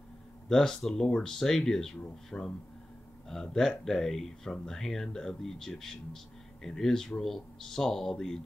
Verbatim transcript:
Thus the Lord saved Israel from uh, that day from the hand of the Egyptians, and Israel saw the